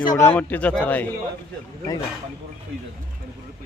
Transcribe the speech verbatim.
एवढ्या मोठी जत्रा आहे.